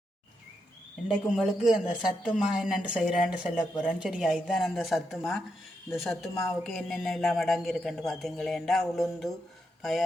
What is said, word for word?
இன்றைக்கு உங்களுக்கு அந்த சத்துமா என்னென்று செய்கிறேன்னு சொல்ல போகிறேன். சரியா, இதுதான் அந்த சத்துமா. இந்த சத்துமாவுக்கு என்னென்ன எல்லாம் அடங்கியிருக்குன்னு பார்த்தீங்களேண்டா, உளுந்து, பய